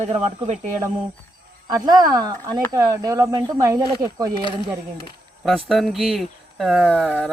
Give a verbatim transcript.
దగ్గర వర్క్ పెట్టేయడము అట్లా అనేక డెవలప్మెంట్ మహిళలకు ఎక్కువ చేయడం జరిగింది. ప్రస్తుతానికి